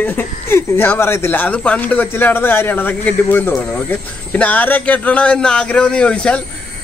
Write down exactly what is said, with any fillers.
ഞാൻ പറയത്തില്ല, അത് പണ്ട് കൊച്ചിലെ നടന്ന കാര്യമാണ്, അതൊക്കെ കെട്ടിപ്പോയെന്ന് തോന്നുന്നു. ഓക്കെ, പിന്നെ ആരെ കെട്ടണം എന്ന് ആഗ്രഹം എന്ന് ചോദിച്ചാൽ